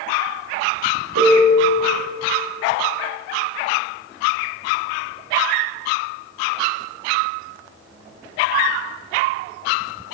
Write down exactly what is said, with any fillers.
(no speech)